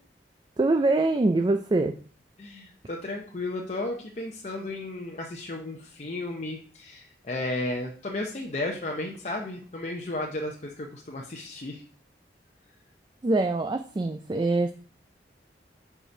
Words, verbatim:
Tudo bem, e você? Tô tranquilo, tô aqui pensando em assistir algum filme. É, tô meio sem ideia ultimamente, sabe? Tô meio enjoado já das coisas que eu costumo assistir. Zé, ó, assim,